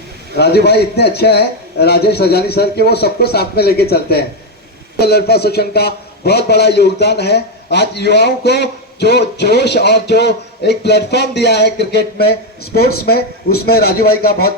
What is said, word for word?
राजू भाई इतने अच्छे हैं राजेश रजानी सर कि वो सबको साथ में लेके चलते हैं। तो लड़का एसोसिएशन का बहुत बड़ा योगदान है। आज युवाओं को जो जोश और जो एक प्लेटफॉर्म दिया है क्रिकेट में, स्पोर्ट्स में, उसमें राजू भाई का बहुत